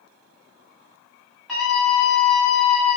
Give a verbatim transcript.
(no speech)